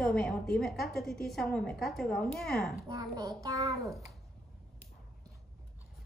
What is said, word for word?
Rồi mẹ một tí mẹ cắt cho Titi xong rồi mẹ cắt cho gấu nha. Dạ mẹ cho.